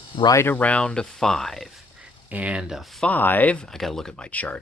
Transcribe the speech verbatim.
right around a five. And a five, I got to look at my chart